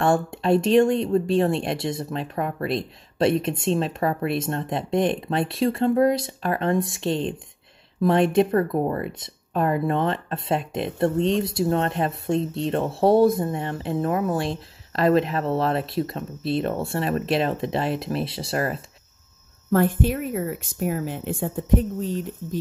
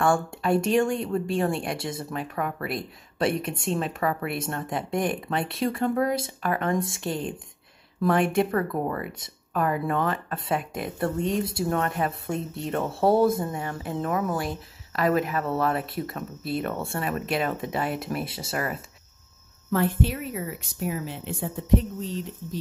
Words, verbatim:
I'll, ideally, it would be on the edges of my property, but you can see my property is not that big. My cucumbers are unscathed. My dipper gourds are not affected. The leaves do not have flea beetle holes in them, and normally I would have a lot of cucumber beetles, and I would get out the diatomaceous earth. My theory or experiment is that the pigweed